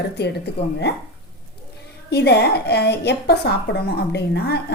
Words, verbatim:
வறுத்து எடுத்துக்கோங்க. இதை எப்போ சாப்பிடணும் அப்படின்னா